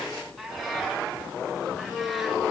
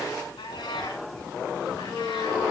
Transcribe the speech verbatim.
(no speech)